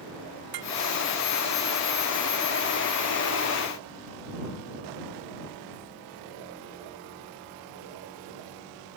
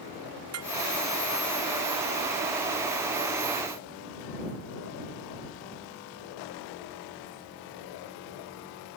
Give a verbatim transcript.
(no speech)